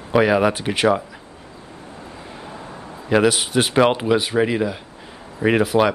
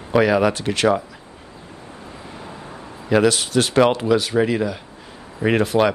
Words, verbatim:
Oh yeah, that's a good shot. Yeah, this this belt was ready to ready to fly.